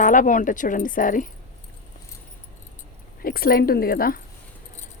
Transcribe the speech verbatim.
చాలా బాగుంటుంది చూడండి శారీ. ఎక్సలెంట్ ఉంది కదా.